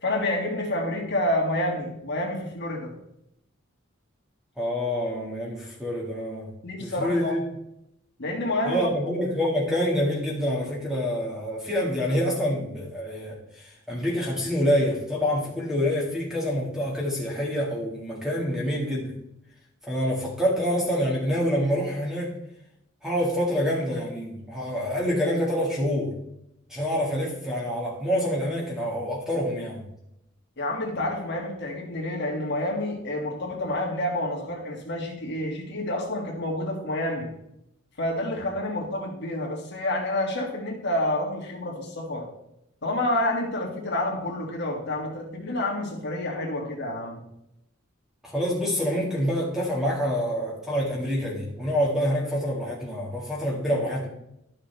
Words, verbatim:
فانا بيعجبني في امريكا ميامي ميامي في فلوريدا. اه ميامي في فلوريدا، اه دي نفسي اروح فلوريدا ميامي دي. لان اه ميامي. بقول لك هو مكان جميل جدا على فكره. في أم- يعني هي اصلا آه، امريكا خمسين ولايه، طبعا في كل ولايه في كذا منطقه كده سياحيه او مكان جميل جدا. فانا لو فكرت انا اصلا يعني ناوي لما اروح هناك هقعد فتره جامده، يعني ه- اقل كلام كده ثلاث شهور عشان اعرف الف يعني على معظم الاماكن او أو اكترهم يعني. يا عم انت عارف ميامي بتعجبني ليه؟ لان ميامي آه، مرتبطه معايا بلعبه وانا صغير كان اسمها جي تي اي. جي تي اي دي اصلا كانت موجوده في ميامي، فده اللي خلاني مرتبط بيها. بس يعني انا شايف ان انت راجل خبره في السفر، طالما يعني انت لفيت العالم كله كده وبتاع، ما ترتب لنا يا عم سفريه حلوه كده يا عم. خلاص بص، انا ممكن بقى اتفق معاك على طلعه امريكا دي ونقعد بقى هناك فتره براحتنا، فتره كبيره براحتنا.